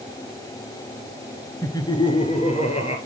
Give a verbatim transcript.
(no speech)